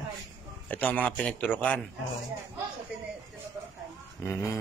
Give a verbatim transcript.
Ito ang mga pinagturukan. Oo. Sa pinagturukan. Mm-hmm.